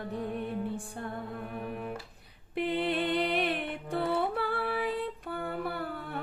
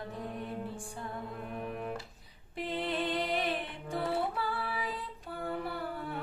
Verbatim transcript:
নিসা pay তোমায় পামা